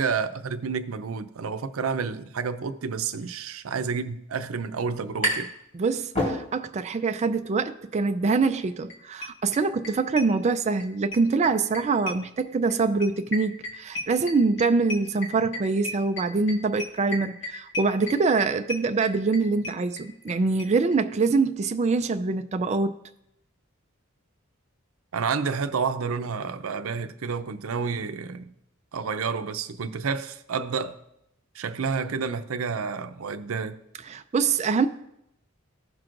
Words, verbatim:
اخدت منك مجهود. انا بفكر اعمل حاجه في اوضتي بس مش عايز اجيب اخري من اول تجربه كده. بص، اكتر حاجة خدت وقت كانت دهان الحيطة. اصلا انا كنت فاكرة الموضوع سهل، لكن طلع الصراحة محتاج كده صبر وتكنيك. لازم تعمل صنفرة كويسة وبعدين طبقة برايمر، وبعد كده تبدأ بقى باللون اللي انت عايزه، يعني غير انك لازم تسيبه ينشف بين الطبقات. انا عندي حيطه واحده لونها بقى باهت كده وكنت ناوي اغيره، بس كنت خايف ابدا، شكلها كده محتاجه معدات. بص، اهم